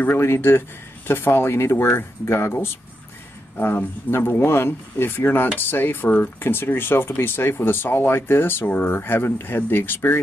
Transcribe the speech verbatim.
You really need to, to follow. You need to wear goggles. Um, number one, if you're not safe or consider yourself to be safe with a saw like this, or haven't had the experience